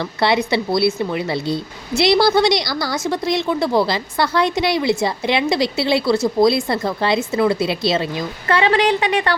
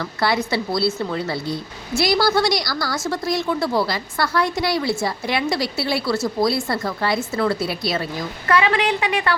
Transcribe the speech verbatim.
കാര്യസ്ഥൻ പോലീസിന് മൊഴി നൽകി. ജയമാധവനെ അന്ന് ആശുപത്രിയിൽ കൊണ്ടുപോകാൻ സഹായത്തിനായി വിളിച്ച രണ്ട് വ്യക്തികളെക്കുറിച്ച് പോലീസ് സംഘം കാര്യസ്ഥനോട് തിരക്കിയറിഞ്ഞു. കരമനയിൽ തന്നെ